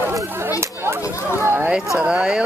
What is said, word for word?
Aí, tchau.